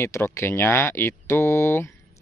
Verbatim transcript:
Nitrogennya itu